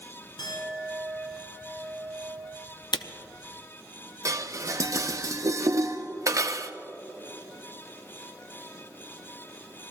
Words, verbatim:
(no speech)